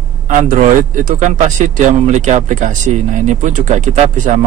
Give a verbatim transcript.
Android itu kan pasti dia memiliki aplikasi. Nah, ini pun juga kita bisa